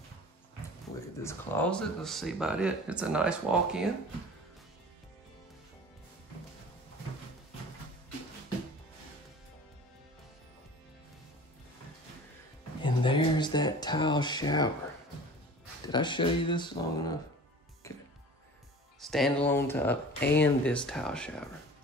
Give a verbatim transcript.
Look at this closet. Let's see about it. It's a nice walk-in. And there's that tile shower. Did I show you this long enough? Okay. Standalone tub and this tile shower.